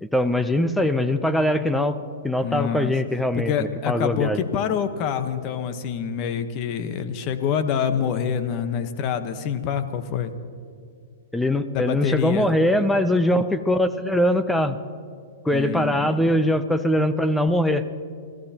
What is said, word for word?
Então, imagina isso aí, imagina pra galera que não, que não tava Nossa, com a gente realmente. Né, que acabou que parou o carro, então, assim, meio que ele chegou a dar, morrer na, na estrada, assim, pá, qual foi? Ele, não, ele não chegou a morrer, mas o João ficou acelerando o carro. Com ele hum. parado e o João ficou acelerando pra ele não morrer.